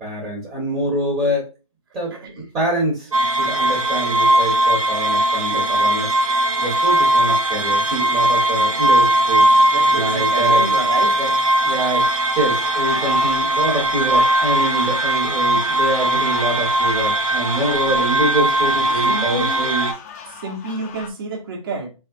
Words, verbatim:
parents, and moreover, the parents should understand these types of awareness from this awareness. The sports is one of career. See, lot of uh, indoor sports Yes, yes, like exactly. uh, You are right. Uh, yes, chess. You can see lot of viewers earning in the young age. They are getting lot of viewers, and moreover, the individual sports is very powerful. See, simply you can see the cricket.